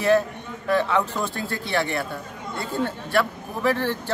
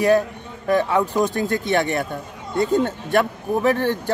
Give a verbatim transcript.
है आउटसोर्सिंग से किया गया था, लेकिन जब कोविड